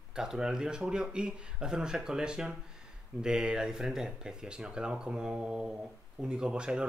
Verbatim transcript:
capturar al dinosaurio y hacer un set collection de las diferentes especies. Si nos quedamos como único poseedor